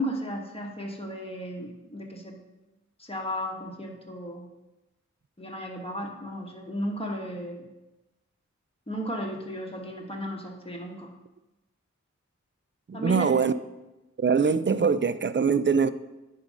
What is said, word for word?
Nunca se ha se hace eso de de que se se haga un concierto y que no haya que pagar, no, o sea, nunca lo he nunca lo he visto yo, o sea, aquí en España no se hace nunca. También No, bueno, realmente porque acá también tenemos